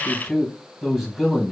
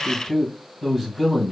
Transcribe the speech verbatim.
to those villains.